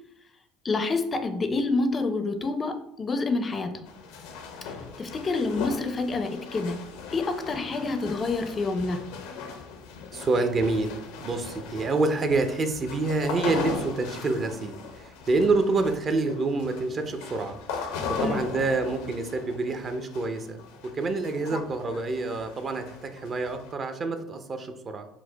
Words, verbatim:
لاحظت قد إيه المطر والرطوبة جزء من حياتهم. تفتكر لو مصر فجأة بقت كده، إيه أكتر حاجة هتتغير في يومنا؟ سؤال جميل. بصي، هي أول حاجة هتحسي بيها هي اللبس وتنشيف الغسيل، لأن الرطوبة بتخلي الهدوم ما تنشفش بسرعة، وطبعا ده ممكن يسبب ريحة مش كويسة. وكمان الأجهزة الكهربائية طبعا هتحتاج حماية أكتر عشان ما تتأثرش بسرعة.